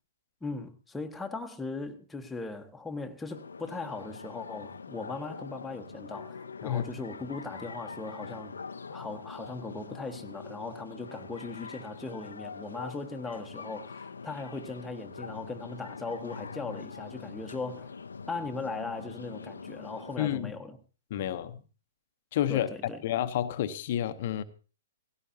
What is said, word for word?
嗯，所以他当时就是后面就是不太好的时候，我妈妈跟爸爸有见到，然后就嗯是我姑姑打电话说好像好好像狗狗不太行了，然后他们就赶过去去见他最后一面。我妈说见到的时候，他还会睁开眼睛，然后跟他们打招呼，还叫了一下，就感觉说啊你们来啦，就是那种感觉，然后后面来就没嗯，有了。没有，就是对对对。感觉好可惜啊。嗯